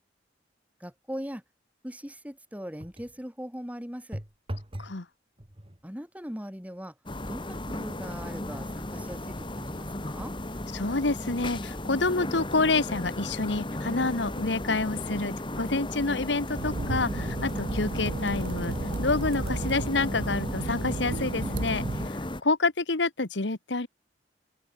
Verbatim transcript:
学校や福祉施設と連携する方法もあります。そっか。あなたの周りではどんな工夫があれば参加しやすいと感じますか？そうですね。子どもと高齢者が一緒に花の植え替えをする午前中のイベントとか、あと休憩タイム、道具の貸し出しなんかがあると参加しやすいですね。効果的だった事例ってあり